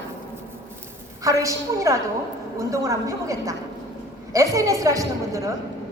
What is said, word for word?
하루에 십 분이라도 운동을 한번 해보겠다. 에스엔에스를 하시는 분들은